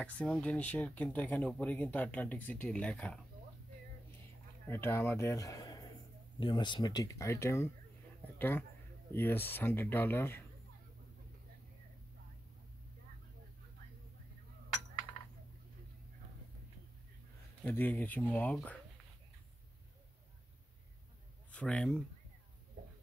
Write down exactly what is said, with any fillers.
Maximum জিনিসের কিন্তু এখানে উপরে কিন্তু আটলান্টিক সিটি লেখা। এটা আমাদের নিউমিসমেটিক আইটেম, একটা ইউএস হান্ড্রেড ডলার। এদিকে কিছু মগ, ফ্রেম,